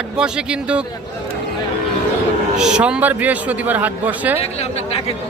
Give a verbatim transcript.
হাট বসে কিন্তু সোমবার বৃহস্পতিবার হাট বসে।